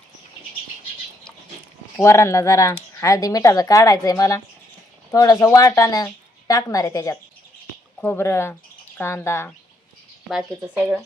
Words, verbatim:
वरणला जरा हळदी मिठाचं काढायचं आहे मला. थोडंसं वाटाणं टाकणार आहे त्याच्यात, खोबरं, कांदा, बाकीचं सगळं